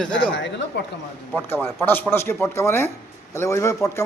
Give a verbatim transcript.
তাই তো পটকা মারে পটাশ পটাশকে পটকা মারে তাহলে ওইভাবে পটকা